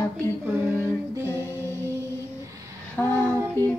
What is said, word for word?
Happy birthday, happy